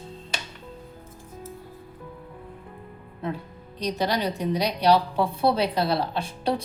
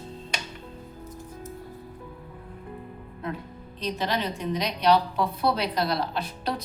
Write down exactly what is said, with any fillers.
ನೋಡಿ ಈ ಥರ ನೀವು ತಿಂದರೆ ಯಾವ ಪಫು ಬೇಕಾಗಲ್ಲ, ಅಷ್ಟು